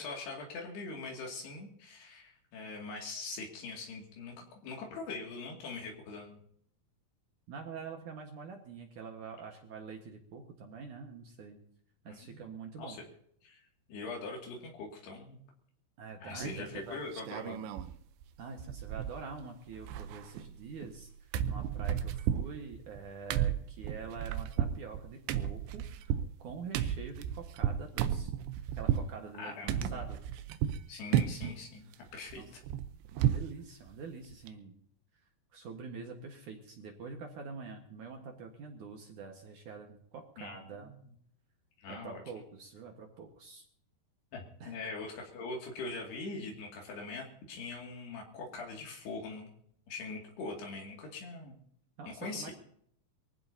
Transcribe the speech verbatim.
só achava que era o Biu, mas assim, é, mais sequinho assim, nunca, nunca provei, eu não tô me recordando. Na verdade, ela fica mais molhadinha, que ela vai- acho que vai leite de coco também, né? Não sei. Mas fica muito Nossa, bom. e eu adoro tudo com coco, então É, tá. Ah, esse aí então já você fiquei vai. curioso pra Stabbing provar. melon. Ah, então você vai adorar uma que eu provei esses dias, numa praia que eu fui, é, que ela era uma tapioca de coco com recheio de cocada doce. Aquela cocada de leite Caramba, condensado. sim, sim, sim, é perfeito. Uma delícia, uma delícia, assim. Sobremesa perfeita, assim. Depois do café da manhã, comer uma tapioquinha doce dessa, recheada de Hum. cocada, é Ah, pra ótimo. poucos, viu? É pra poucos. É, outro, café- outro que eu já vi no café da manhã tinha uma cocada de forno. Achei muito boa também, nunca tinha, não Nossa, como é, conhecia.